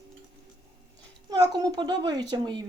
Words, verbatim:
Ну, а кому подобаються мої